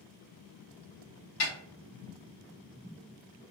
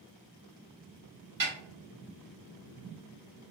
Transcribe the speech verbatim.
(no speech)